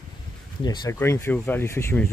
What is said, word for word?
Yeah, so Greenfield Valley Fishing Resort.